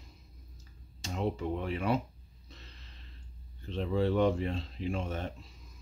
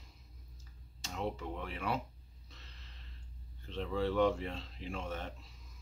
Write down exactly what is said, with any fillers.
I hope it will, you know, because I really love you. You know that.